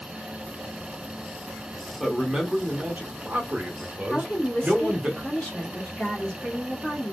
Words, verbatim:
But remembering the magic property of the clothes, how can you escape no one the punishment which God is bringing upon you?